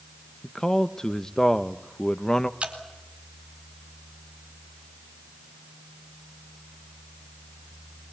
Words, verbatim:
He called to his dog, who had run